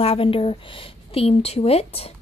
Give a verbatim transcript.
lavender theme to it.